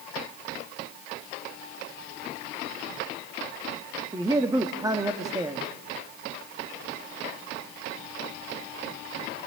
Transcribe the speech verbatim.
You can hear the boots pounding up the stairs.